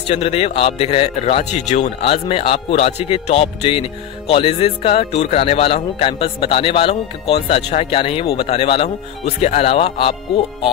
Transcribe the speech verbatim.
चंद्रदेव, आप देख रहे हैं रांची जोन। आज मैं आपको रांची के टॉप टेन कॉलेजेस का टूर कराने वाला हूं, कैंपस बताने वाला हूं कि कौन सा अच्छा है क्या नहीं वो बताने वाला हूं। उसके अलावा आपको